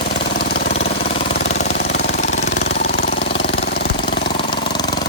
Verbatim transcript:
(no speech)